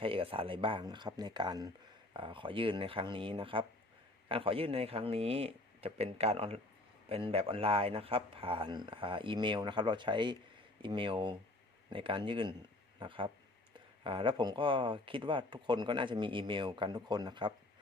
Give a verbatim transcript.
ให้เอกสารอะไรบ้างนะครับในการขอยื่นในครั้งนี้นะครับการขอยื่นในครั้งนี้จะเป็นการออนเป็นแบบออนไลน์นะครับผ่านอีเมลนะครับเราใช้อีเมลในการยื่นนะครับแล้วผมก็คิดว่าทุกคนก็น่าจะมีอีเมลกันทุกคนนะครับ